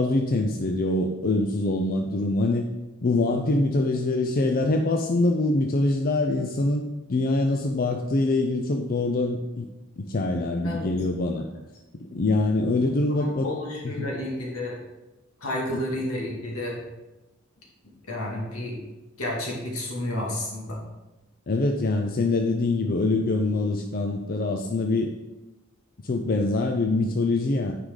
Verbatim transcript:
temsil ediyor o ölümsüz olmak durumu. Hani bu vampir mitolojileri şeyler hep aslında bu mitolojiler insanın dünyaya nasıl baktığı ile ilgili çok doğrudan hikayeler gibi Evet, geliyor bana. evet. Yani öyle durumda Ruh bak. oluşuyla ilgili, kaygılarıyla ilgili yani bir gerçeklik sunuyor aslında. Evet, yani senin de dediğin gibi ölü gömme alışkanlıkları aslında bir çok benzer bir mitoloji yani.